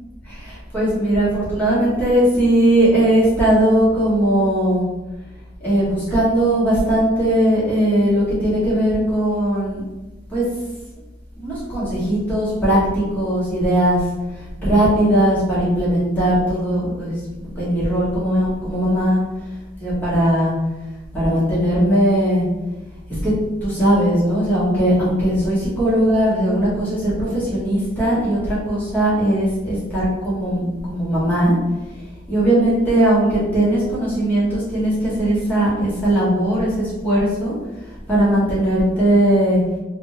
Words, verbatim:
Pues mira, afortunadamente sí he estado como eh, buscando bastante eh, lo que tiene que ver con, pues, unos consejitos prácticos, ideas rápidas para implementar todo, pues, en mi rol como, como mamá, o sea, para, para mantenerme. Es que tú sabes, ¿no? O sea, aunque, aunque soy psicóloga, o sea, una cosa es ser profesionista y otra cosa es estar como, como mamá. Y obviamente, aunque tienes conocimientos, tienes que hacer esa, esa labor, ese esfuerzo para mantenerte